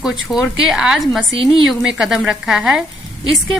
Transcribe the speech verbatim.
को छोड़ के आज मशीनी युग में कदम रखा है। इसके